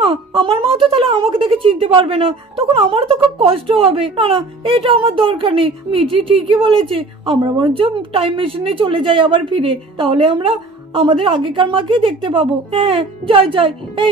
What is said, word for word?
আমার মা তো তাহলে আমাকে দেখে চিনতে পারবে না, তখন আমারও তো খুব কষ্ট হবে। না না, এটা আমার দরকার নেই। মিঠি ঠিকই বলেছে, আমরা বরঞ্চ টাইম মেশিনে চলে যাই আবার ফিরে, তাহলে আমরা আমাদের আগেকার মাকেই দেখতে পাবো। হ্যাঁ যাই যাই। এই